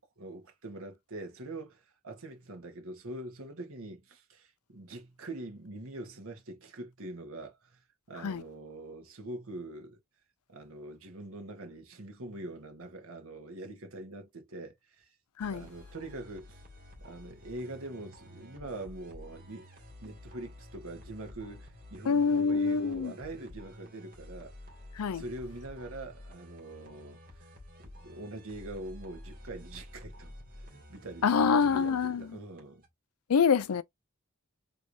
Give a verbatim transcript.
送ってもらって、それを集めてたんだけど、そ、その時にじっくり耳を澄まして聞くっていうのが、あはい。の、すごく、あの、自分の中に染み込むような、なんかあの、やり方になってて、はい。あの、とにかく、あの、映画でも、今はもう、ネットフリックスとか字幕、日うー本語、英語、あん。らゆる字幕が出るから、はい。それを見ながら、あの、同じ映画をもうじゅっかい、にじゅっかいと見たりっていうことをやってた。ああ、うん。いいですね。